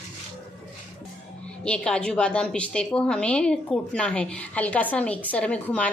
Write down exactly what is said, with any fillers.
ये काजू बादाम पिस्ते को हमें कूटना है, हल्का सा मिक्सर में घुमाना